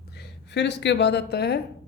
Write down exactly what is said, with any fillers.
फिर इसके बाद आता है